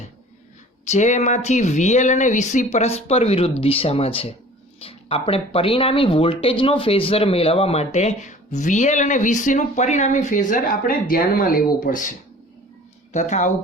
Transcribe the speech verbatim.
જેમાંથી વીએલ અને વીસી પરસ્પર વિરુદ્ધ દિશામાં છે. આપણે પરિણામી વોલ્ટેજનો ફેઝર મેળવવા માટે વીએલ અને વીસીનું પરિણામી ફેઝર આપણે ધ્યાનમાં લેવો પડશે તથા આવું